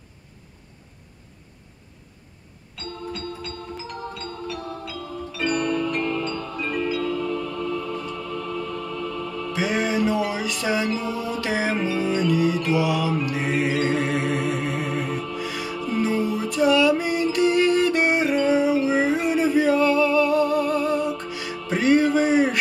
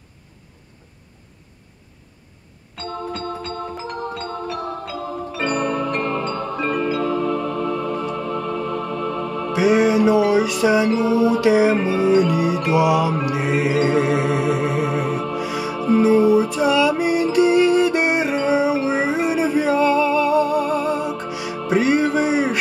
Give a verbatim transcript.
Pe noi să nu te mâni, Doamne, nu-ți aminti de rău în veac, privește